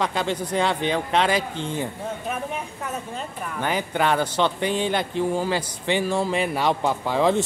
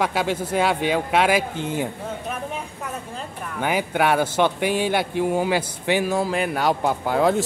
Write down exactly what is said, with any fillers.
pra cabeça você já vê, é o Carequinha. Na entrada do mercado, aqui na entrada. Na entrada, só tem ele aqui, um homem fenomenal, papai. Olha o